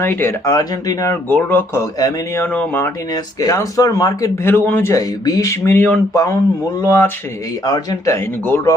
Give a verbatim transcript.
United আর্জেন্টিনার গোলরক্ষক Emiliano মার্টিনেজকে transfer market value অনুযায়ী বিশ মিলিয়ন পাউন্ড মূল্য আছে এই আর্জেন্টাইন গোলরক্ষক